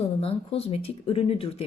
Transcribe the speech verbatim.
kullanılan kozmetik ürünüdür demiş.